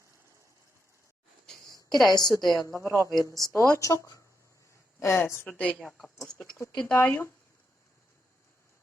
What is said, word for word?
Кидаю сюди лавровий листочок, сюди я капусточку кидаю.